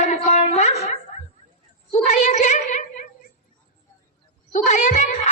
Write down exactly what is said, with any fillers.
મુકાવામાં શું કાર્ય છે શું કાર્ય છે